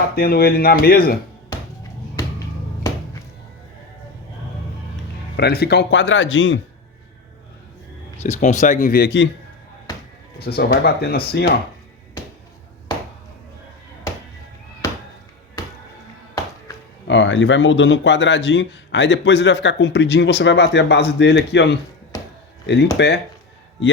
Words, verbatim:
batendo ele na mesa para ele ficar um quadradinho. Vocês conseguem ver aqui? Você só vai batendo assim, ó. Ó, ele vai moldando um quadradinho. Aí depois ele vai ficar compridinho. Você vai bater a base dele aqui, ó. Ele em pé.